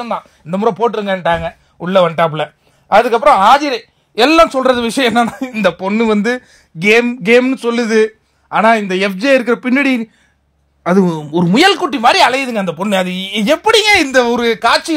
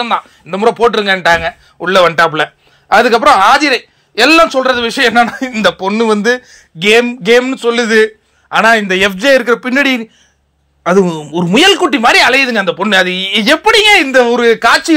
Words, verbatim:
தான் இந்த முறை போட்டுருங்கன்ட்டாங்க உள்ள வந்துட்டாப்புல. அதுக்கப்புறம் ஆதிரை எல்லாம் சொல்றது விஷயம் என்னன்னா, இந்த பொண்ணு வந்து கேம் கேம்னு சொல்லுது, ஆனா இந்த எஃப்ஜே இருக்கிற பின்னாடி அது ஒரு முயல் குட்டி மாதிரி அலையுதுங்க அந்த பொண்ணு. அது எப்படிங்க இந்த ஒரு காட்சி